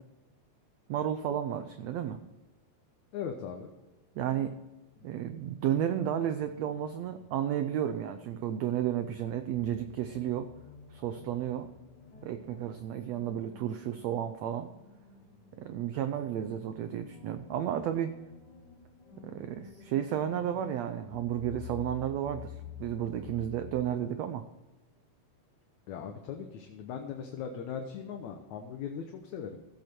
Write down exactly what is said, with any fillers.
marul falan var içinde değil mi? Evet abi. Yani e, dönerin daha lezzetli olmasını anlayabiliyorum yani. Çünkü o döne döne pişen et incecik kesiliyor, soslanıyor. Ekmek arasında yanında böyle turşu, soğan falan. E, mükemmel bir lezzet oluyor diye düşünüyorum. Ama tabii e, şeyi sevenler de var yani. Hamburgeri savunanlar da vardır. Biz burada ikimiz de döner dedik ama. Ya abi tabii ki şimdi ben de mesela dönerciyim ama hamburgeri de çok severim.